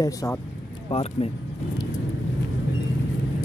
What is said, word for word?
साथ पार्क में